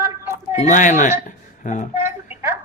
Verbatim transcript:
नाही नाही. हां